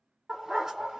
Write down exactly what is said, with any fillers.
(no speech)